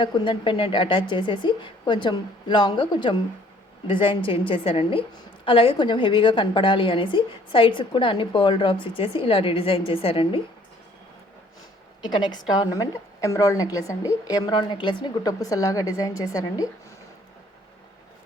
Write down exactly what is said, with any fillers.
Kundan pendant attach చేసేసి కొంచెం లాంగ్గా కొంచెం డిజైన్ చేంజ్ చేశానండి. అలాగే కొంచెం హెవీగా కనపడాలి అనేసి సైడ్స్కి కూడా అన్ని పర్ల్ డ్రాప్స్ ఇచ్చేసి ఇలా రీడిజైన్ చేశారండి. ఇక నెక్స్ట్ ఆర్నమెంట్ ఎమరాల్డ్ నెక్లెస్ అండి. ఎమరాల్డ్ నెక్లెస్ని గుట్టపూసల్లాగా డిజైన్ చేశారండి.